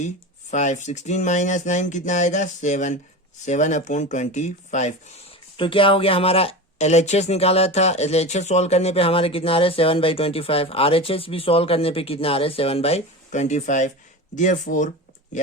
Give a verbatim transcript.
Five, sixteen minus nine कितना आएगा seven, seven upon twenty five. तो क्या हो गया हमारा एल एच एस निकाला था, एल एच एस सॉल्व करने पे हमारे कितना आ रहा है seven by twenty five, R H S भी सॉल्व करने पे कितना आ रहा है seven by twenty five. Therefore